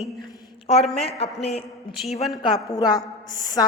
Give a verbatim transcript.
और मैं अपने जीवन का पूरा